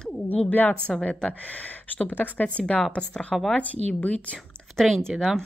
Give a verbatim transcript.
углубляться в это, чтобы, так сказать, себя подстраховать и быть в тренде, да.